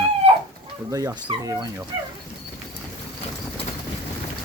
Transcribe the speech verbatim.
Burada yaşlı heyvan yok.